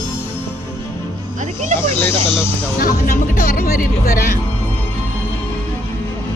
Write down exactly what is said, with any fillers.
நம்மகிட்ட வர மாதிரி இருக்கு சார்.